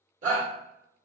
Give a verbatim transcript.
Ah!